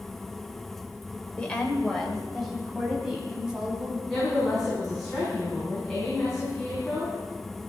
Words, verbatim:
The end was that he courted the inconsolable. Nevertheless, it was a striking moment, eh, Master Pietro?